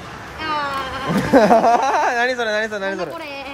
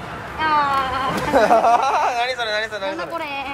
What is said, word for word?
何それ何それ何それ。